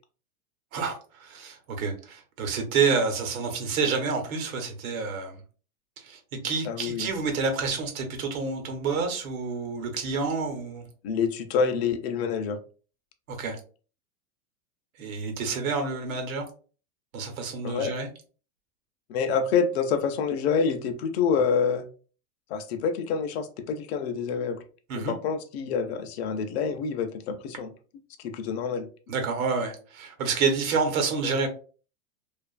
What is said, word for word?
OK. Donc c'était, heu, ça ça n'en finissait jamais en plus, ouais, c'était, heu et qui Ah oui, qui qui oui. vous mettait la pression? C'était plutôt ton ton boss ou le client ou? Les tuteurs et les et le manager. OK. Et il était sévère le le manager? Dans sa façon de Ouais, gérer? mais après dans sa façon de gérer, il était plutôt, heu, enfin c'était pas quelqu'un de méchant, c'était pas quelqu'un de désagréable. Mais Mmh. par contre, s'il y avait s'il y a un deadline, oui, il va te mettre la pression, ce qui est plutôt normal. D'accord, ouais, ouais. Ouais, parce qu'il y a différentes façons de gérer.